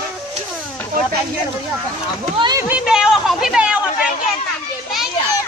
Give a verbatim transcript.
โอ้ยพี่เบลของพี่เบลอะแป้งเย็นอะ